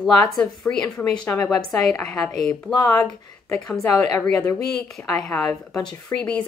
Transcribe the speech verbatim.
lots of free information on my website. I have a blog that comes out every other week. I have a bunch of freebies